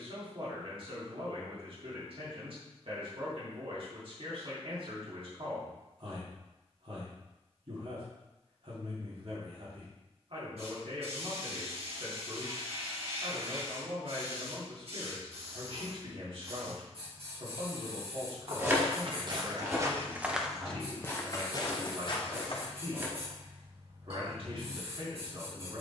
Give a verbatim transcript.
so fluttered and so glowing with his good intentions that his broken voice would scarcely answer to his call. Hi, hi, you have, have made me very happy. I don't know what day of the month it is, said Scrooge. I don't know how long I am in the month of spirits. Her cheeks began to scarlet. Her fun little false curl was pointing at her agitation. Her agitation had faded itself in the